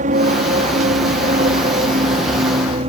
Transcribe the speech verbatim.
(no speech)